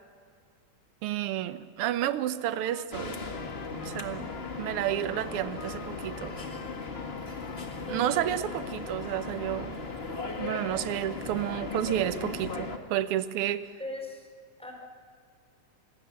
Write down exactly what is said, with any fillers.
Y a mí me gusta el resto. O sea, me la vi relativamente hace poquito. No salió hace poquito, o sea, salió. Bueno, no sé cómo consideres poquito. Porque es que